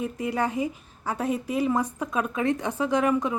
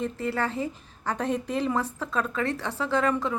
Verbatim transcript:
हे तेल आहे. आता हे तेल मस्त कडकडीत असं गरम करून